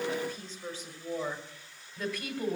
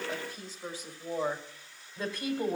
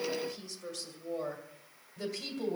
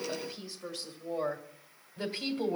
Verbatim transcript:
of peace versus war. The people